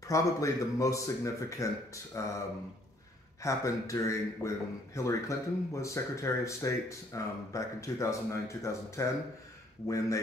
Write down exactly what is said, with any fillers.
Probably the most significant um, happened during when Hillary Clinton was Secretary of State um, back in two thousand nine, two thousand ten, when they